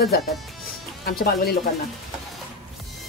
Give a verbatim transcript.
जातात आमच्या मालवणी लोकांना.